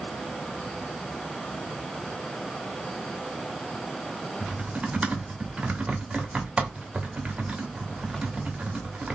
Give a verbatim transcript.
(no speech)